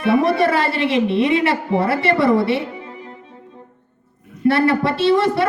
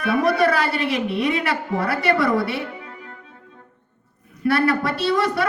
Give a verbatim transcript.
ಸಮುದ್ರ ರಾಜನಿಗೆ ನೀರಿನ ಕೊರತೆ ಬರುವುದೇ? ನನ್ನ ಪತಿಯು